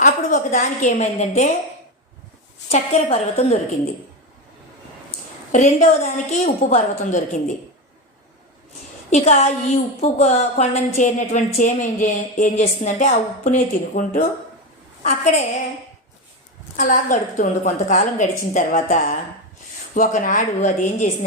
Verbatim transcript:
అప్పుడు ఒకదానికి ఏమైందంటే చక్కెర పర్వతం దొరికింది, రెండవ దానికి ఉప్పు పర్వతం దొరికింది. ఇక ఈ ఉప్పు కొండను చేరినటువంటి చేమ ఏం చే ఏం చేస్తుందంటే ఆ ఉప్పునే తినుకుంటూ అక్కడే అలా గడుపుతూ ఉంది. కొంతకాలం గడిచిన తర్వాత ఒకనాడు అదేం చేసింది